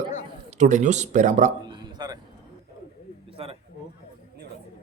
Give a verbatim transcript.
Today news Perambra.